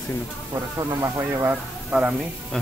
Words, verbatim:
Por eso nomás voy a llevar para mí.